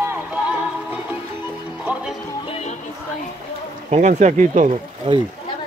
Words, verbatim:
Pónganse aquí todos, ahí.